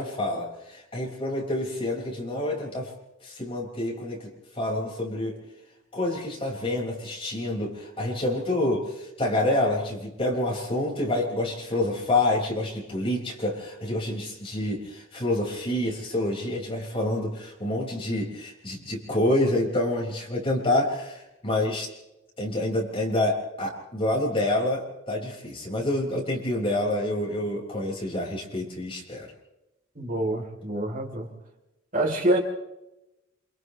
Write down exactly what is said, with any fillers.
fala. A gente prometeu esse ano que a gente não vai tentar se manter falando sobre coisas que a gente está vendo, assistindo. A gente é muito tagarela, a gente pega um assunto e vai, gosta de filosofar, a gente gosta de política, a gente gosta de, de filosofia, sociologia, a gente vai falando um monte de, de, de coisa, então a gente vai tentar, mas ainda, ainda a, do lado dela tá difícil. Mas o, o tempinho dela eu, eu conheço já, respeito e espero. Boa, boa razão. Acho que é